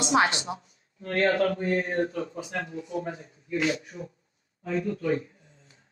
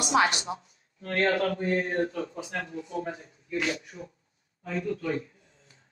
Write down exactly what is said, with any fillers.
Смачно. Ну, я там і квасне молоко в мене є, якщо знайду той